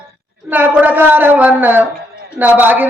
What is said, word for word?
నా కొడకారవన్న నా భాగ్య